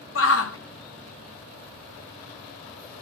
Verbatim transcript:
(no speech)